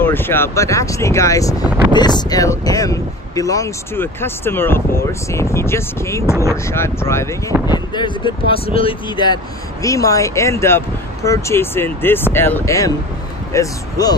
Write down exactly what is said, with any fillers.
Porsche. But actually guys, this L M belongs to a customer of ours, and he just came to our shop driving it, and there's a good possibility that we might end up purchasing this L M as well.